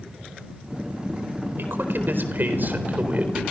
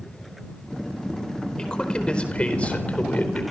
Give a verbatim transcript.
It quickens its pace until we